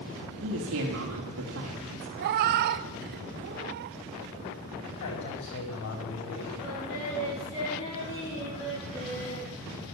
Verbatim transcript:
He is here, Mama, with plans.